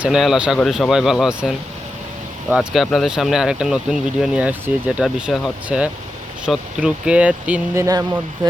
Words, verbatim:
Channel আশা করি সবাই ভালো আছেন। তো আজকে আপনাদের সামনে আরেকটা নতুন ভিডিও নিয়ে আসছি, যেটার বিষয় হচ্ছে শত্রুকে তিন দিনের মধ্যে